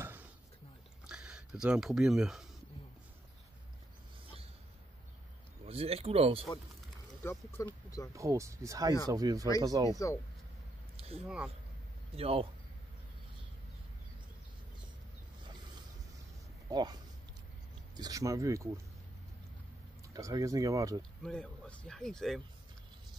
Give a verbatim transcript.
Ich würde sagen, probieren wir. Boah, sieht echt gut aus. Ich glaube, wir können gut sein. Prost, die ist heiß ja, auf jeden Fall, pass auf. Ja. Ja auch. Oh, die ist Geschmack wirklich gut. Das habe ich jetzt nicht erwartet. Nee, aber ist die heiß, ey.